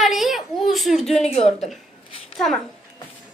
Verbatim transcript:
U sürdüğünü gördüm. Tamam.